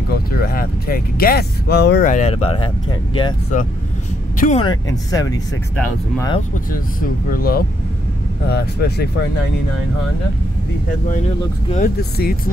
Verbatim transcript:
Go through a half a tank of gas. Well, we're right at about a half a tank of gas, so two hundred seventy-six thousand miles, which is super low, uh, especially for a ninety-nine Honda. The headliner looks good. The seats